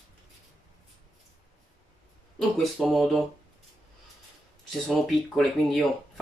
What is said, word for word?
in questo modo. Queste sono piccole, quindi io